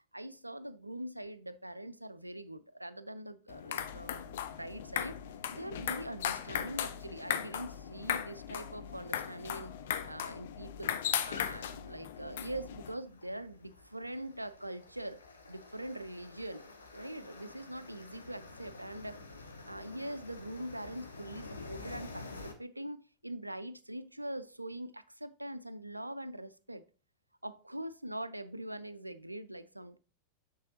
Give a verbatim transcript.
I saw the groom side, the parents are very good rather than the bride side. There is very much attention. I didn't see this type of hospitality uh, people. Like, uh, yes, because there are different uh, culture, different religion, right? This is not easy to accept. And uh, yes, the groom parents believe in that participating in bride's rituals, showing acceptance and love and respect. Of course, not everyone is agreed. Like some